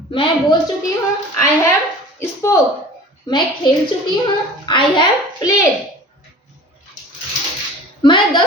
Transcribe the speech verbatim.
मैं बोल चुकी हूँ, आई हैव स्पोक। मैं खेल चुकी हूँ, आई हैव प्लेड। मैं दस